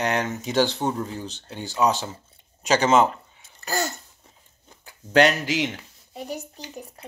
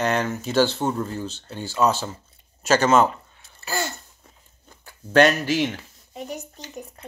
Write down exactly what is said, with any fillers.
and he does food reviews, and he's awesome. Check him out. Ben Dean. I just need this.